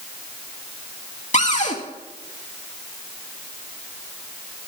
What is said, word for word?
(no speech)